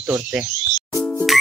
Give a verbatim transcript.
तोड़ते हैं।